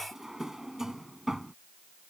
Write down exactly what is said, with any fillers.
(no speech)